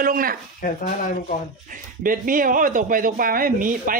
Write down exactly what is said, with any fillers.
ลงนะแขนซ้ายลายมังกรเบ็ดมีเขาไปตกไปตกปลาไม่มีไป